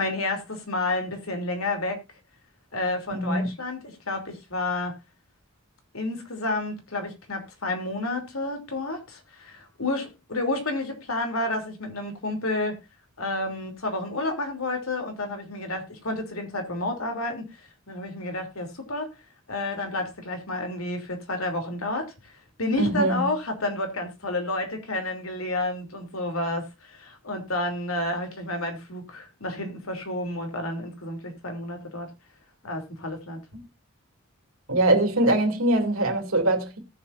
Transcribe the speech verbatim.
Mein erstes Mal ein bisschen länger weg äh, von mhm. Deutschland. Ich glaube, ich war insgesamt, glaube ich, knapp zwei Monate dort. Ur der ursprüngliche Plan war, dass ich mit einem Kumpel ähm, zwei Wochen Urlaub machen wollte. Und dann habe ich mir gedacht, ich konnte zu dem Zeit remote arbeiten. Und dann habe ich mir gedacht, ja super, äh, dann bleibst du gleich mal irgendwie für zwei, drei Wochen dort. Bin ich mhm. dann auch, habe dann dort ganz tolle Leute kennengelernt und sowas. Und dann äh, habe ich gleich mal meinen Flug nach hinten verschoben und war dann insgesamt gleich zwei Monate dort. Das ist ein tolles Land. Ja, also ich finde, Argentinier sind halt einfach so übertrieben.